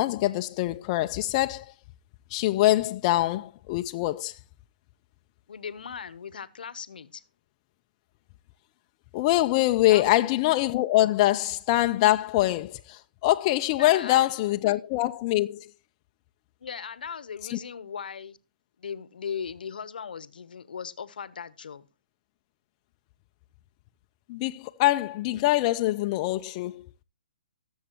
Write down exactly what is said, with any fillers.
I want to get the story correct. You said she went down with what? with a man, with her classmate. Wait, wait, wait. That's I did not even understand that point. Okay, she went yeah, down to with her classmate. yeah, and that was the To, reason why the the the husband was given was offered that job. bec- and the guy doesn't even know all true.